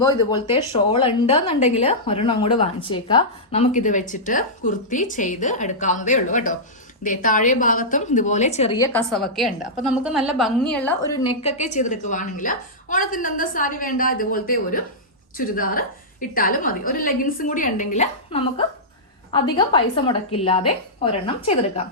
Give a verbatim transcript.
അപ്പോൾ ഇതുപോലത്തെ ഷോൾ ഉണ്ടെന്നുണ്ടെങ്കിൽ ഒരെണ്ണം അങ്ങോട്ട് വാങ്ങിച്ചേക്കാം. നമുക്കിത് വെച്ചിട്ട് കുർത്തി ചെയ്ത് എടുക്കാവുന്നതേ ഉള്ളൂ കേട്ടോ. ഇതേ താഴെ ഭാഗത്തും ഇതുപോലെ ചെറിയ കസവൊക്കെ ഉണ്ട്. അപ്പൊ നമുക്ക് നല്ല ഭംഗിയുള്ള ഒരു നെക്കൊക്കെ ചെയ്തെടുക്കുവാണെങ്കിൽ ഓണത്തിന്റെ എന്താ സാരി വേണ്ട, ഇതുപോലത്തെ ഒരു ചുരിദാർ ഇട്ടാലും മതി. ഒരു ലെഗിൻസും കൂടി ഉണ്ടെങ്കിൽ നമുക്ക് അധികം പൈസ മുടക്കില്ലാതെ ഒരെണ്ണം ചെയ്തെടുക്കാം.